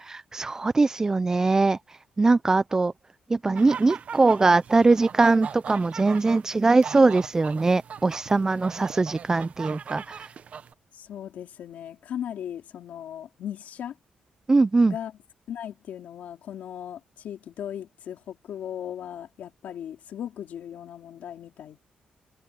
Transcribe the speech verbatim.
そうですよね。なんかあと、やっぱに日光が当たる時間とかも全然違いそうですよね。お日様の差す時間っていうか。そうですね。かなりその日射うんうん。が少ないっていうのは、この地域、ドイツ、北欧はやっぱりすごく重要な問題みたい